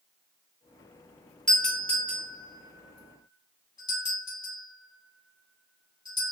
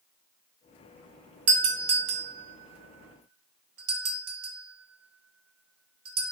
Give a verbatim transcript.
(no speech)